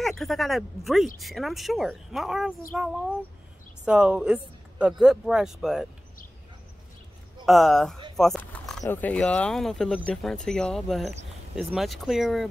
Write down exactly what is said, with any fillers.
because I gotta reach and I'm short. My arms is not long, so it's a good brush, but uh okay, y'all, I don't know if it looked different to y'all, but it's much clearer.